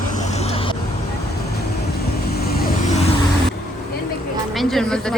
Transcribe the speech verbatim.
ಬೆಂಜೂರು